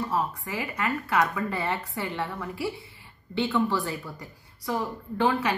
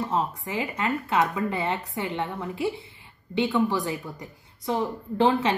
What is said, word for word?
Oxide and carbon dioxide లాగా మనకి decompose అయిపోతాయి. So don't